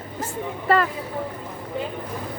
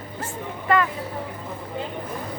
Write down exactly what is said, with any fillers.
Basta.